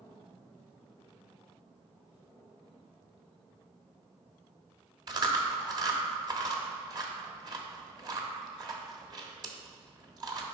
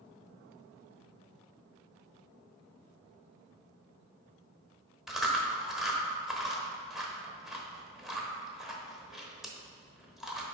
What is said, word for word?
(no speech)